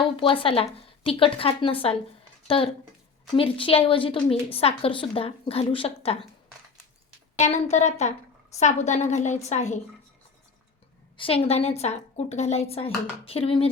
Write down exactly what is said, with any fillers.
उपवासाला तिखट खात नसाल तर मिरचीऐवजी तुम्ही साखरसुद्धा घालू शकता. त्यानंतर आता साबुदाणा घालायचा आहे, शेंगदाण्याचा कूट घालायचा आहे, हिरवी मिरची